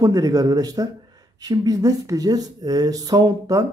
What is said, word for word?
Bu ne dedik arkadaşlar? Şimdi biz ne sileceğiz? E, sound'dan